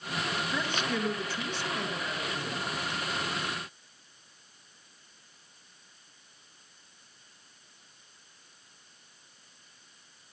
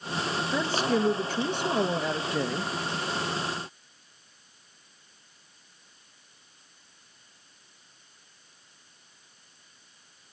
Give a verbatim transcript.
Let's remove the trees so I won't have it draining.